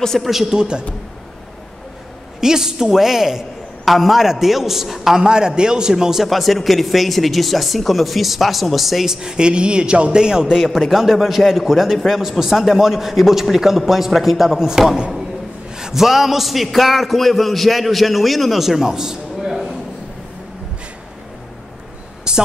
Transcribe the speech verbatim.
você prostituta. Isto é amar a Deus? Amar a Deus, irmãos, é fazer o que ele fez. Ele disse: assim como eu fiz, façam vocês. Ele ia de aldeia em aldeia, pregando o evangelho, curando enfermos, expulsando demônio e multiplicando pães para quem estava com fome. Vamos ficar com o evangelho genuíno, meus irmãos.